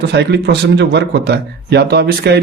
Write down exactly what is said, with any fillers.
तो cyclic process में जो वर्क होता है, या तो आप इसका